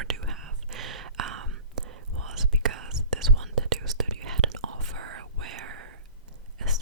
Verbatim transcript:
do have um, was because this one tattoo studio had an offer where